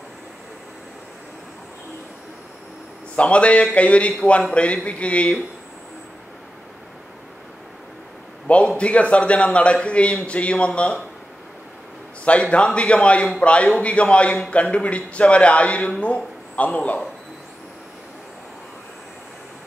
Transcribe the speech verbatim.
സമതയെ കൈവരിക്കുവാൻ പ്രേരിപ്പിക്കുകയും ബൗദ്ധിക സർജനം നടക്കുകയും ചെയ്യുമെന്ന് സൈദ്ധാന്തികമായും പ്രായോഗികമായും കണ്ടുപിടിച്ചവരായിരുന്നു അന്നുള്ളവർ.